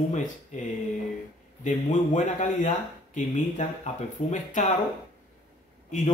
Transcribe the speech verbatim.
perfumes eh, de muy buena calidad que imitan a perfumes caros